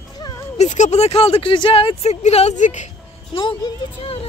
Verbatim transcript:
Biz kapıda kaldık, rica etsek birazcık. Ne oldu?